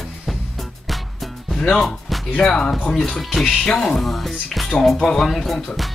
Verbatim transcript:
Non. Déjà, un premier truc qui est chiant, c'est que tu t'en rends pas vraiment compte.